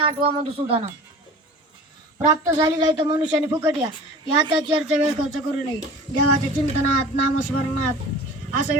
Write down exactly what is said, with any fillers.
आठवा मधुसूदना प्राप्त झाली जायत मनुष्याने फुकट या याचा चर्चा वेळ खर्च करू नये. देवाच्या चिंतनात नामस्मरणात असं